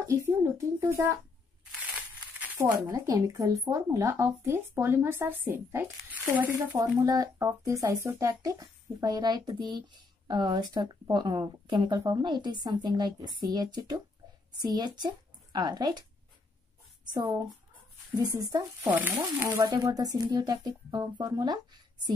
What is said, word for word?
if you look into the formula, chemical formula of these polymers are same, right? So what is the formula of this isotactic? If I write the uh, uh, chemical formula, it is something like this: C H two C H R, right? So this is the formula. And what about the symbiotic uh, formula?